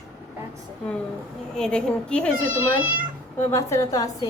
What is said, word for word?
হুম এই দেখেন কি হয়েছে তোমার, তোমার বাচ্চারা তো আছে।